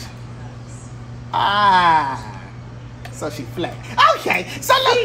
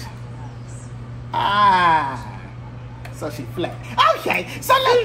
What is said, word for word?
Ah, so she flat. Okay, so look.